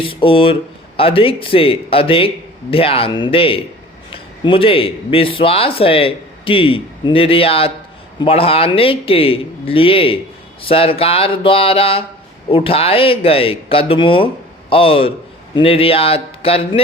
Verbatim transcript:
इस ओर अधिक से अधिक ध्यान दें। मुझे विश्वास है कि निर्यात बढ़ाने के लिए सरकार द्वारा उठाए गए कदमों और निर्यात करने